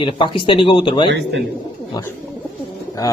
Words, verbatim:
এটা পাকিস্তানি কবুতর ভাই? পাকিস্তানি।